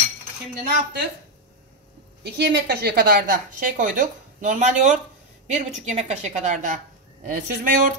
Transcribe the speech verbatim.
Şimdi ne yaptık? iki yemek kaşığı kadar da şey koyduk. Normal yoğurt. bir buçuk yemek kaşığı kadar da e, süzme yoğurt